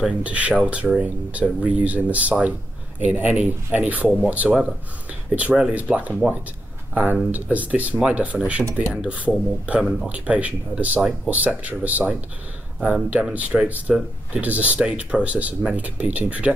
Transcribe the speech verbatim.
scaffolding to sheltering to reusing the site in any any form whatsoever. It's rarely as black and white. And as this my definition, the end of formal permanent occupation at a site or sector of a site um, demonstrates that it is a staged process of many competing trajectories.